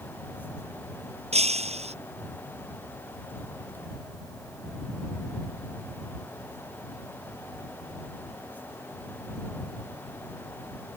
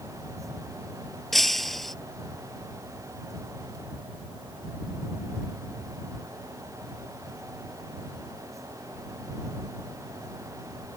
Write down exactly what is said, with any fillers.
(no speech)